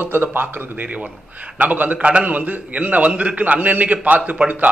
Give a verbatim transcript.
அதை பார்க்கறதுக்கு தைரியம் வரணும். நமக்கு வந்து கடன் வந்து என்ன வந்திருக்குன்னு அன்னன்னைக்கு பார்த்து படுத்தா